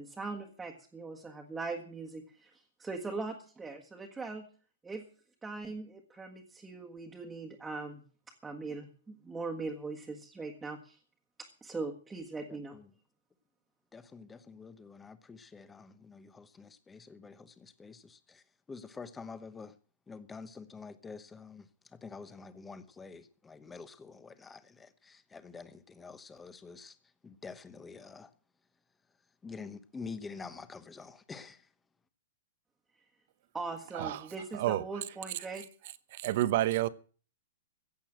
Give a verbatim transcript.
sound effects. We also have live music. So it's a lot there. So Latrell, if time permits you, we do need um, a male, more male voices right now. So please let definitely, me know. Definitely, definitely will do. And I appreciate um, you know, you hosting this space, everybody hosting this space. This was the first time I've ever, you know, done something like this. Um, I think I was in like one play, like middle school and whatnot, and then haven't done anything else. So this was definitely uh, getting me getting out of my comfort zone. Awesome. This is the oh. whole point, right? Everybody else